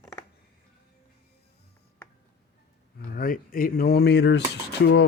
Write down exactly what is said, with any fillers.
All right, eight millimeters, two oh